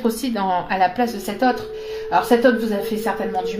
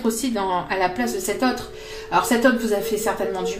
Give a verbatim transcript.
aussi dans, à la place de cet autre. Alors cet autre vous a fait certainement du